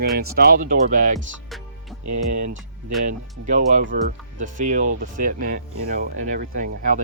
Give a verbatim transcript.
We're going to install the door bags and then go over the feel, the fitment, you know, and everything, how they